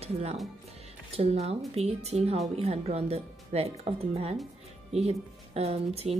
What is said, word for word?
till now. Till now, we had seen how we had drawn the leg of the man. We had um, seen